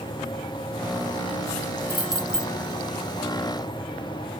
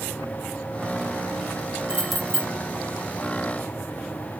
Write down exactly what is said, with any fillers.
(no speech)